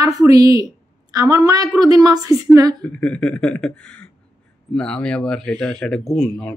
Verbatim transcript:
আর ফুরি আমার মা কোনোদিন মাছ খাইছে না না আমি আবার এটা সেটা গুণ